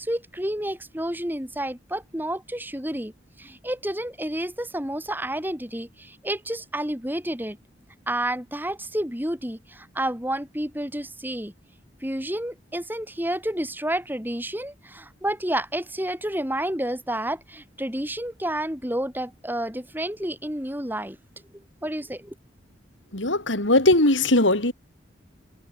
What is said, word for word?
sweet creamy explosion inside, but not too sugary. It didn't erase the samosa identity, it just elevated it. And that's the beauty I want people to see. Fusion isn't here to destroy tradition, but yeah, it's here to remind us that tradition can glow dif- uh, differently in new light. What do you say? You're converting me slowly.